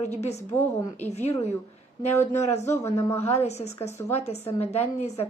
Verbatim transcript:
в боротьбі з Богом і вірою неодноразово намагалися скасувати семиденний закон